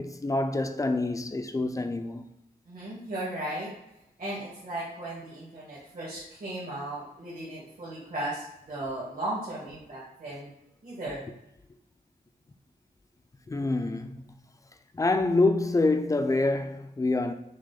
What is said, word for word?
It's not just an is- issues anymore. Mm-hmm, you're right. And it's like when the internet first came out, we didn't fully grasp the long term impact then either. Hmm. And looks at the where we are